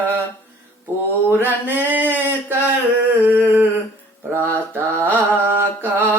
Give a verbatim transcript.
पूरन कर प्रातः काल।